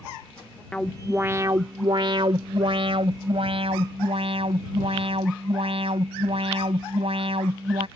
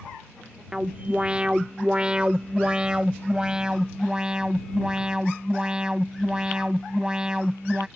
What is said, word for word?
(no speech)